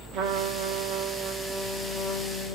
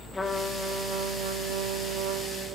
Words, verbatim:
(no speech)